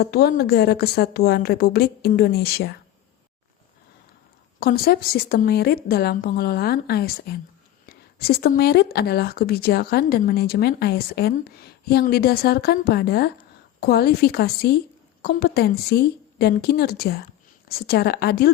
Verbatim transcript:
Kesatuan Negara Kesatuan Republik Indonesia. Konsep sistem merit dalam pengelolaan A S N. Sistem merit adalah kebijakan dan manajemen A S N yang didasarkan pada kualifikasi, kompetensi, dan kinerja secara adil